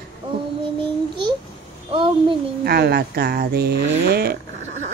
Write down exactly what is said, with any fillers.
O meningi, o meningi. Ala kade.